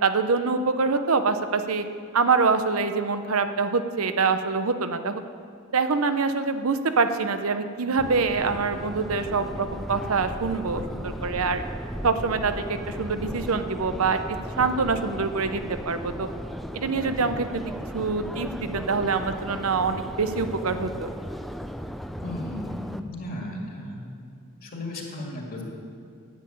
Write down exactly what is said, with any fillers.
তাদের জন্য উপকার হতো। পাশাপাশি আমারও আসলে এই যে মন খারাপটা হচ্ছে এটা আসলে হতো না। তখন তো এখন আমি আসলে বুঝতে পারছি না যে আমি কিভাবে আমার বন্ধুদের সব রকম কথা শুনবো সুন্দর করে। আর সবসময় তাদেরকে একটা সুন্দর ডিসিশন দিব বা এটলিস্ট সান্ত্বনা সুন্দর করে দিতে পারবো। তো এটা নিয়ে যদি আমাকে একটু কিছু টিপস দিতেন তাহলে আমার জন্য না অনেক বেশি উপকার হতো। হুম, হ্যাঁ, এটা শুনে বেশ খারাপ লাগলো যে